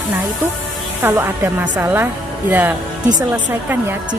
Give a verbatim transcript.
Nah itu kalau ada masalah ya diselesaikan ya.